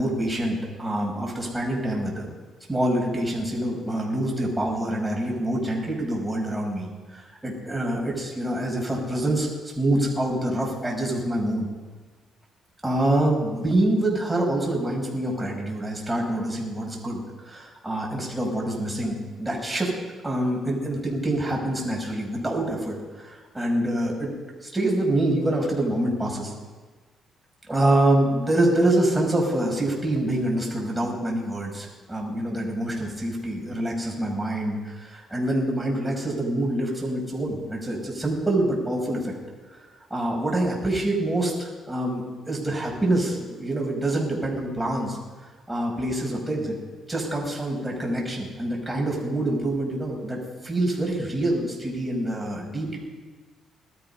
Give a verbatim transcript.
more patient um, after spending time with them. Small irritations, you know, uh, lose their power, and I relate more gently to the world around me. It, uh, it's you know as if a presence smooths out the rough edges of my mood. Uh, being with her also reminds me of gratitude. I start noticing what's good uh, instead of what is missing. That shift um, in, in thinking happens naturally without effort, and uh, it stays with me even after the moment passes. Um, there is there is a sense of uh, safety in being understood without many words. Um, you know that emotional safety relaxes my mind, and when the mind relaxes, the mood lifts on its own. It's a, it's a simple but powerful effect. Uh, what I appreciate most um, is the happiness. You know, it doesn't depend on plans, uh, places, or things. It just comes from that connection and that kind of mood improvement. You know, that feels very real, steady, and uh, deep.